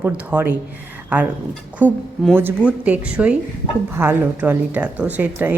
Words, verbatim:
উপর ধরে আর খুব মজবুত টেকসই খুব ভালো ট্রলিটা তো সেটা